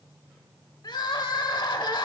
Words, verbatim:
(no speech)